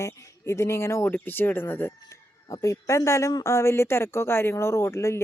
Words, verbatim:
ഇതിനെ ഇങ്ങനെ ഓടിപ്പിച്ച് വിടുന്നത്. അപ്പോൾ ഇപ്പം എന്തായാലും വലിയ തിരക്കോ കാര്യങ്ങളോ റോഡിലില്ല.